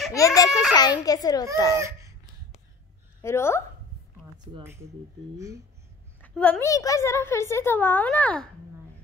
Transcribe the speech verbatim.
ये देखो शाइन कैसे रोता है। रो आंसू आके दीदी। मम्मी एक बार जरा फिर से दबाओ ना।